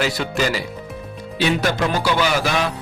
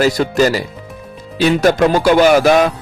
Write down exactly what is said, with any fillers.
ಬಯಸುತ್ತೇನೆ. ಇಂಥ ಪ್ರಮುಖವಾದ